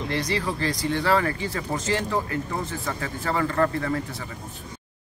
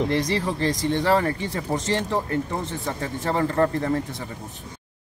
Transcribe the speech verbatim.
Les dijo que si les daban el quince por ciento, entonces aterrizaban rápidamente ese recurso.